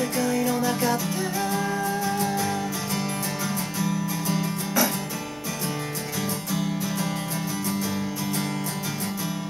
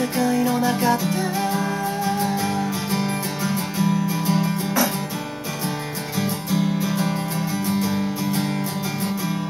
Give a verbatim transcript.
世界の中で